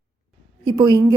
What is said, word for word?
இப்போ இங்க